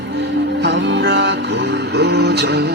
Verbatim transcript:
আমরা করব